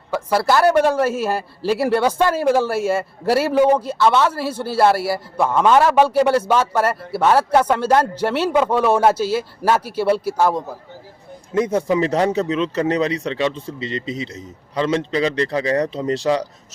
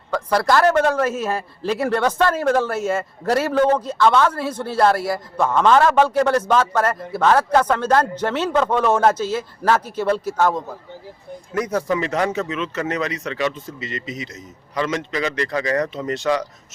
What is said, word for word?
सरकारें बदल रही हैं लेकिन व्यवस्था नहीं बदल रही है, गरीब लोगों की आवाज नहीं सुनी जा रही है। तो हमारा बल केवल इस बात पर है कि भारत का संविधान जमीन पर फॉलो होना चाहिए, ना कि केवल किताबों पर। नहीं सर, संविधान का विरोध करने वाली सरकार तो सिर्फ बीजेपी ही रही। हर मंच पे अगर देखा गया है तो हमेशा